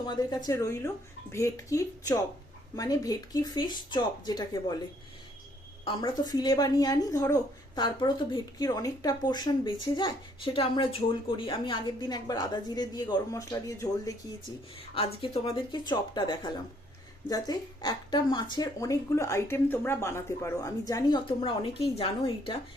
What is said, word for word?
তোমাদের কাছে রইল ভেটকির চপ, মানে ভেটকি ফিশ চপ যেটাকে বলে। আমরা তো ফিলে বানিয়ে আনি ধরো, তারপরে তো ভেটকির অনেকটা পোর্শন বেঁচে যায়, সেটা আমরা ঝোল করি। আমি আগের দিন একবার আদা জিরে দিয়ে গরম মশলা দিয়ে ঝোল দেখিয়েছি, আজকে তোমাদেরকে চপটা দেখালাম, যাতে একটা মাছের অনেকগুলো আইটেম তোমরা বানাতে পারো। আমি জানি তোমরা অনেকেই জানো এইটা,